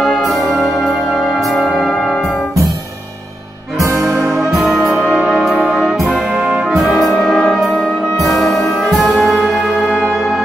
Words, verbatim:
(no speech)